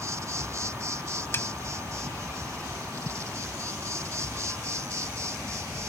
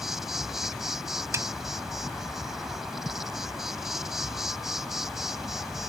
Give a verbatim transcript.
(no speech)